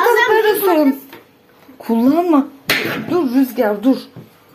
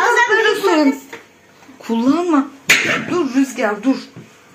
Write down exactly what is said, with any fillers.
Kullanma. Dur Rüzgar dur.